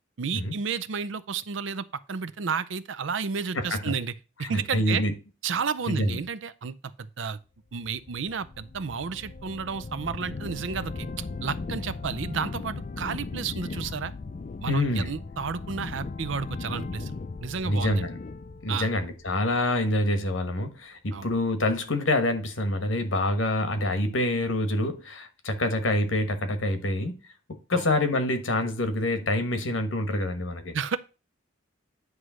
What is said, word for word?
మీకు హుహు. ఇమేజ్ మైండ్‌లోకొస్తుందో లేదో పక్కన పెడితే, నాకైతే అలా ఇమేజ్ వచ్చేస్తుందండి. ఎందుకంటే అయ్యింది. చాలా బావుందండి. నిజంగా. ఏంటంటే అంత పెద్ద మె మెయిన్ ఆ పెద్ద మామిడి చెట్టు ఉండడం సమ్మర్‌లో అంటే నిజంగా అదొక లక్ అని చెప్పాలి. దాంతో పాటు ఖాళీ ప్లేస్ ఉంది చూసారా? మనం హ్మ్. ఎంత ఆడుకున్నా హ్యాపీగా ఆడుకోవచ్చు అలాంటి ప్లేస్‌లో. నిజంగా నిజంగా. బావుందండి. ఆ! నిజంగా అండి. చాలా ఎంజాయ్ చేసేవాళ్ళము. అవును. ఇప్పుడు తలుచుకుంటుంటే అదే అనిపిస్తదనమాట. అరే! బాగా అంటే అయిపోయే రోజులు చక చక అయిపోయి, టక టక అయిపోయి, అవును. ఒక్కసారి మళ్ళీ ఛాన్స్ దొరికితే టైమ్ మెషిన్ అంటూ ఉంటారు కదండీ మనకి.